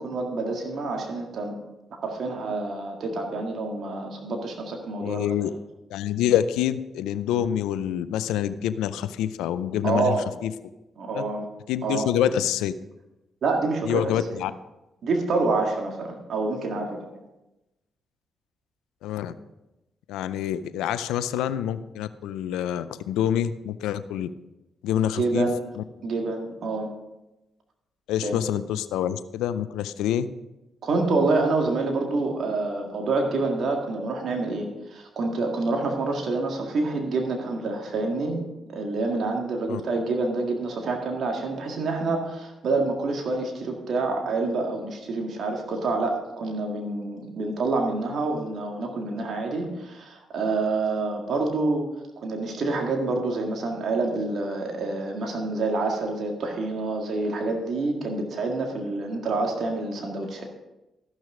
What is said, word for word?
تكون وجبة دسمة عشان انت حرفيا هتتعب يعني لو ما ظبطتش نفسك في موضوع الوجبات. يعني يعني دي اكيد الاندومي ومثلا الجبنه الخفيفه او الجبنه ملح اه الخفيف ده، اه اكيد دي مش اه وجبات اساسيه. لا دي مش دي وجبات وجبات أساسية. العشاء. دي فطار وعشاء مثلا أو يمكن عشاء. تمام. يعني العشاء مثلا ممكن اكل آه، اندومي، ممكن اكل جبنه خفيف، جبن ممكن جبن اه عيش مثلا فاهم. توست او عيش كده ممكن اشتريه. كنت والله أنا وزمايلي برضو آه، موضوع الجبن ده كنا بنروح نعمل إيه. كنت كنا رحنا في مرة اشترينا صفيحة جبنة كاملة فاهمني، اللي هي من عند الراجل اه. بتاع الجبن ده جبنة صفيحة كاملة عشان بحيث إن إحنا بدل ما كل شوية نشتري بتاع علبة أو نشتري مش عارف قطع، لأ كنا بن... بنطلع منها ون... وناكل منها عادي. آه برضو كنا بنشتري حاجات برضو زي مثلا علب ال- آه مثلا زي العسل زي الطحينة زي الحاجات دي كانت بتساعدنا في ال- ان انت لو عايز تعمل سندوتشات.